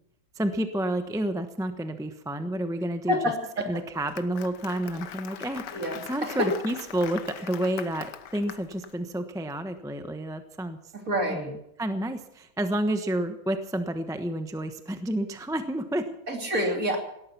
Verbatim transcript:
Some people are like, "Ew, that's not gonna be fun. What are we gonna do, just sit in the cabin the whole time?" And I'm kinda like, "Eh, it Yeah. sounds sort of peaceful with the the way that things have just been so chaotic lately. That sounds Right. kinda nice, as long as you're with somebody that you enjoy spending time with." Uh, true, yeah.